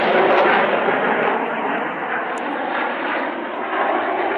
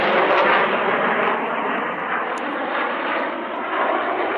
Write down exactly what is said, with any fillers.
(no speech)